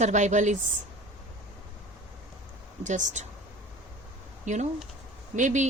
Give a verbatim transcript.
survival is just, you know, maybe